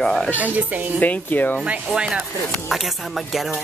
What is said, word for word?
Gosh. I'm just saying. Thank you. Might, why not put it to you? I guess I'm a ghetto